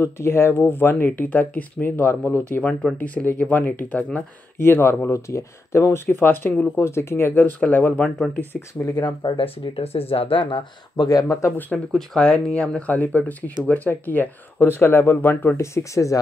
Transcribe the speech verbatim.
होती है वो वन एटी तक इसमें नॉर्मल होती है, वन ट्वेंटी से लेके वन एटी तक ना ये नॉर्मल होती है। जब हम उसकी फास्टिंग ग्लूकोज देखेंगे, अगर उसका level one twenty six milligram पर डेसीलीटर से ज़्यादा है ना, बगैर मतलब उसने भी कुछ खाया नहीं है, हमने खाली पेट उसकी शुगर चेक की है और उसका लेवल वन ट्वेंटी सिक्स से ज़्यादा